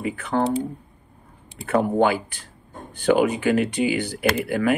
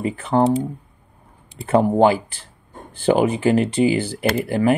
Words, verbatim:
become become white. So all you're gonna do is edit image.